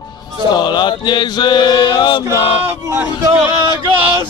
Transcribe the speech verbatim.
Sto lat niech żyją na wódkach.